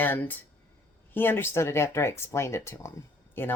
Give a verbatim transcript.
And he understood it after I explained it to him, you know.